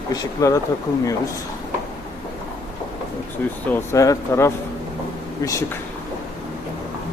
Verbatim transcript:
Işıklara takılmıyoruz. Yoksa üstte olsa her taraf ışık.